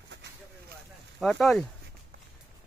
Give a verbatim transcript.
O, tol.